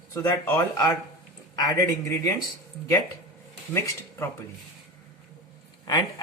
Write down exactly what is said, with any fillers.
so that all our added ingredients get mixed properly. And